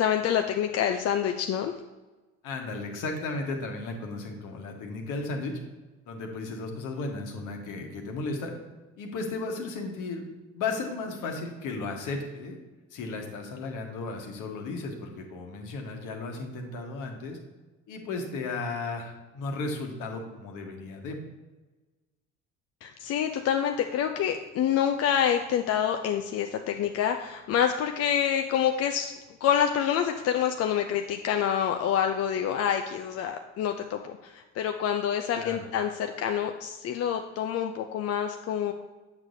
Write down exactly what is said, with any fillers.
Justamente la técnica del sándwich, ¿no? Ándale, exactamente, también la conocen como la técnica del sándwich, donde pues dices dos cosas buenas, una que, que te molesta y pues te va a hacer sentir, va a ser más fácil que lo acepte si la estás halagando, así solo dices, porque como mencionas, ya lo has intentado antes y pues te ha, no ha resultado como debería de. Sí, totalmente. Creo que nunca he intentado en sí esta técnica, más porque como que es con las personas externas cuando me critican o, o algo digo, ah, X, o sea, no te topo. Pero cuando es alguien Claro. tan cercano, sí lo tomo un poco más como